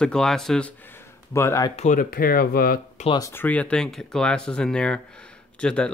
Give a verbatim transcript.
the glasses, but I put a pair of uh, plus three, I think, glasses in there, just that